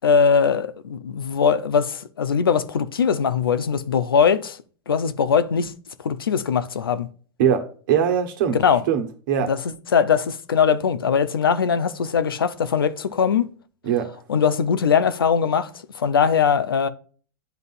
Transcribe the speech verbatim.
äh, was, also lieber was Produktives machen wolltest und das bereut, du hast es bereut, nichts Produktives gemacht zu haben. Ja, ja, ja, stimmt. Genau. Stimmt. Ja. Das ist ja, das ist genau der Punkt. Aber jetzt im Nachhinein hast du es ja geschafft, davon wegzukommen. Ja. Und du hast eine gute Lernerfahrung gemacht. Von daher, äh,